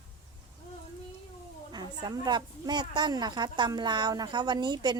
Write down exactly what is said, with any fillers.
สำหรับแม่ตั้นนะคะตำลาวนะคะวันนี้เป็น